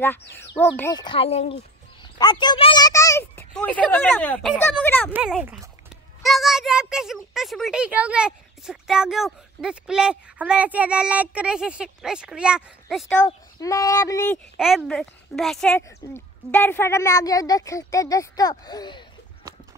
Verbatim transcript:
वो भैंस खा लेंगी। मैं लाता हूँ इसको, इसको पकड़ो, मैं लेगा। आपके ठीक होंगे डिस्प्ले हमारे चैनल लाइक करें, शुक्रिया दोस्तों। मैं अपनी भैंसे डर फार्म में आ गया, देख सकते दोस्तों।